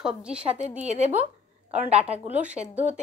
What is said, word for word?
সবজির সাথে দিয়ে দেব, কারণ ডাঁটাগুলো সেদ্ধ হতে